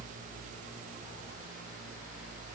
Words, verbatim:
(no speech)